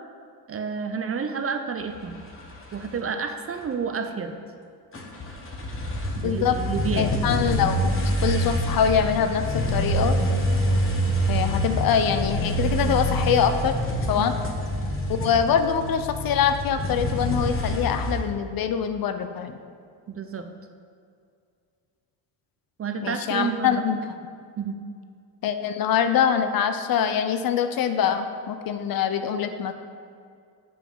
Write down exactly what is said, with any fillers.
آه هنعملها بقى بطريقتنا وهتبقى احسن وافيد. بالظبط، يعني فعلا لو كل شخص حاول يعملها بنفس الطريقة هتبقى يعني هي كده كده هتبقى صحية أكتر طبعا، وبرضه ممكن الشخص يلعب فيها بطريقته بقى إن هو يخليها أحلى بالنسبة له من بره كمان. بالظبط. ماشي. عامة النهاردة هنتعشى يعني سندوتشات بقى، ممكن بيض أومليت مثلا.